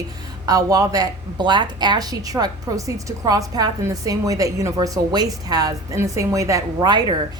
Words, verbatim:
Uh, while that black ashy truck proceeds to cross path in the same way that Universal Waste has, in the same way that Ryder